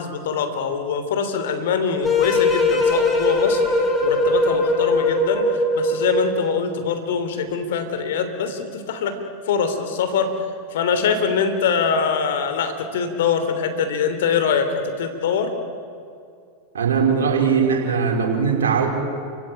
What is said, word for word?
بطلاقة، وفرص الألماني كويسة جدا سواء جوه مصر، مرتباتها محترمة جدا، بس زي ما انت ما قلت برضو مش هيكون فيها ترقيات، بس بتفتح لك فرص للسفر. فأنا شايف إن انت لا تبتدي تدور في الحتة دي. انت ايه رأيك؟ هتبتدي تدور؟ انا من رايي ان احنا لو اتنين تعاونوا